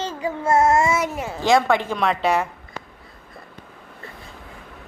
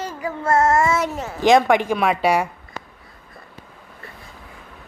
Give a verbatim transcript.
ஏன் படிக்க மாட்ட?